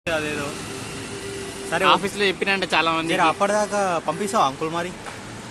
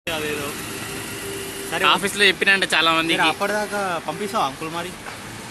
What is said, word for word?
Office లో చెప్పినంటే చాలా మంది. అప్పటిదాకా పంపిస్తావు అంకుల్ మరి?